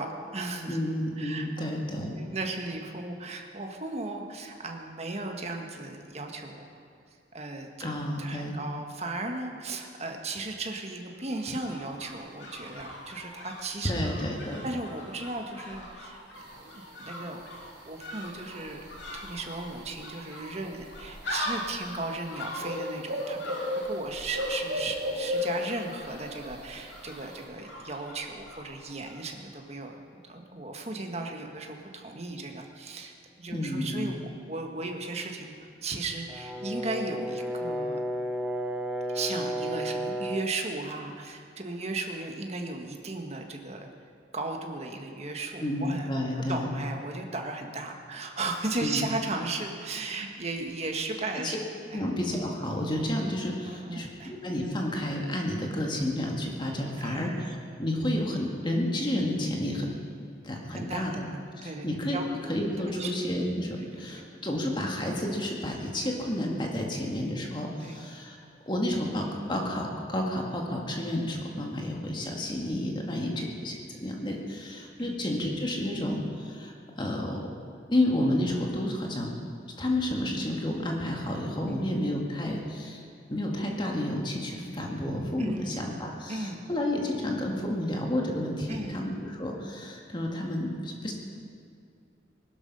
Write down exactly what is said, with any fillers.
嗯嗯嗯，对对。那是你父母。我父母，啊，没有这样子要求我，呃，走得啊，对。太高。反而呢，呃，其实这是一个变相的要求，我觉得。就是他其实对对但是对。我不知道就是那个我父母就是特别是我母亲就是认是天高任鸟飞的那种，她不不给我施施施施加任何的这个这个这个要求或者严什么都没有。呃，我父亲倒是有的时候不同意这个，就是说所以我嗯。我我有些事情其实应该有一个像一个什么约束哈，这个约束应应该有一定的这个高度的一个约束。我嗯，很我对对。不懂哎，我就胆儿很大，就瞎尝试，也也失败了。比较好，我觉得这样就是就是把你放开，按你的个性这样去发展，反而你会有很人其实人的潜力很大很很大，大的。对对，你可以你可以做出一些就是总是把孩子就是把一切困难摆在前面的时候，对。我那时候报报考高考报考志愿的时候，妈妈也会小心翼翼的，万一这个不行怎么样，那那简直就是那种呃，因为我们那时候都好像他们什么事情给我们安排好以后，我们也没有太没有太大的勇气去反驳父母的想法。嗯。后来也经常跟父母聊过这个问题，他们嗯。就说他说他们不